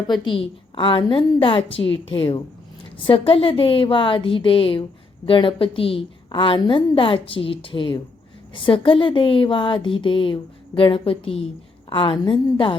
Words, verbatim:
गणपती आनंदाची ठेव, सकल देवाधिदेव गणपती आनंदाची ठेव, सकल देवाधिदेव गणपती आनंदा